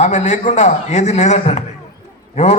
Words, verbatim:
ఆమె లేకుండా ఏది లేదంటండి. ఎవరు